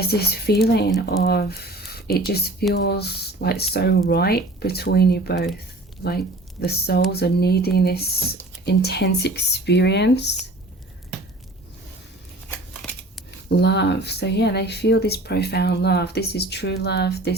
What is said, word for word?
There's this feeling of, it just feels like so right between you both. Like the souls are needing this intense experience. Love. So yeah, they feel this profound love. This is true love. This